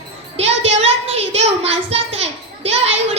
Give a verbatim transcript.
देव देवळात नाही, देव माणसात आहे. देव आई